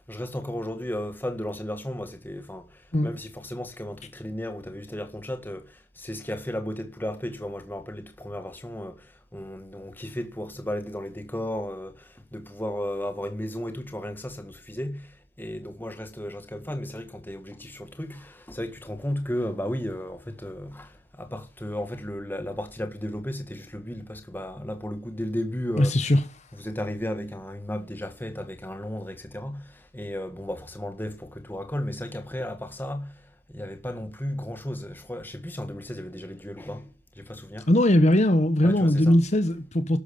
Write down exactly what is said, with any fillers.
Je reste encore aujourd'hui euh, fan de l'ancienne version. Moi, c'était, enfin, Mm. même si forcément c'est comme un truc très linéaire où t'avais juste à lire ton chat, euh, c'est ce qui a fait la beauté de Poula R P. Tu vois, moi, je me rappelle les toutes premières versions. euh, on, on kiffait de pouvoir se balader dans les décors, euh, de pouvoir euh, avoir une maison et tout. Tu vois, rien que ça, ça nous suffisait. Et donc moi, je reste, je reste quand même fan. Mais c'est vrai que quand t'es objectif sur le truc, c'est vrai que tu te rends compte que, euh, bah oui, euh, en fait. euh, à part, euh, en fait, le- la, la partie la plus développée, c'était juste le build parce que bah là, pour le coup, dès le début, Ouais, euh, c'est sûr. vous êtes arrivé avec un- une map déjà faite, avec un Londres, et cetera. Et euh, bon, bah forcément le dev pour que tout racole, mais c'est vrai qu'après, à part ça, il n'y avait pas non plus grand-chose. Je crois, je sais plus si en deux mille seize il y avait déjà les duels ou pas. J'ai pas souvenir. Ah non, il n'y avait rien, hein. Ouais, tu Vraiment, vois, en c'est ça. deux mille seize, pour, pour